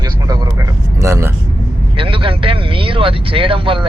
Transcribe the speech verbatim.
చేసుకుంటా గురువు గారు. ఎందుకంటే మీరు అది చేయడం వల్ల